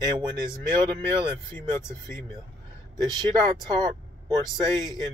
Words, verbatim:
and when it's male to male and female to female. The shit I talk or say in